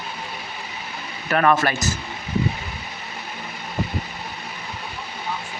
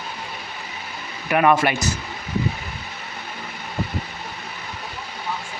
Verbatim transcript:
Turn off lights.